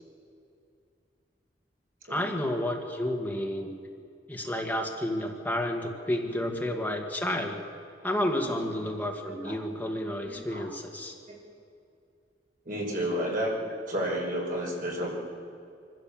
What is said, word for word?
I know what you mean. It's like asking a parent to pick their favorite child. I'm always on the lookout for new culinary experiences. Me too. I love trying local special